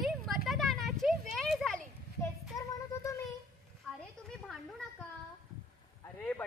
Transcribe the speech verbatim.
मतदानाची वेळ झाली. तेच तर म्हणत होतो मी. अरे तुम्ही भांडू नका. अरे